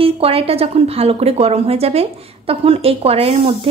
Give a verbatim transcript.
কড়াইটা যখন ভালো করে গরম হয়ে যাবে তখন এই কড়াইয়ের মধ্যে